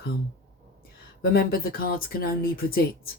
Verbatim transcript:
outcome. Remember, the cards can only predict